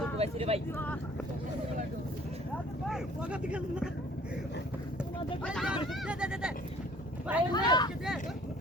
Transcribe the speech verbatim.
ভাই